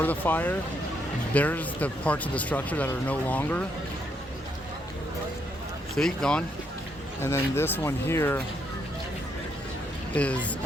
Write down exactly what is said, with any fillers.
For the fire, there's the parts of the structure that are no longer. See, gone. And then this one here is